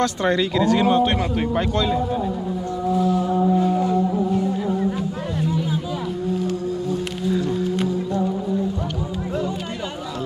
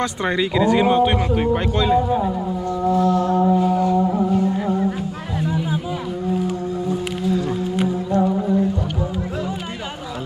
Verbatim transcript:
Pas terakhir kini sih matui matui pai koile.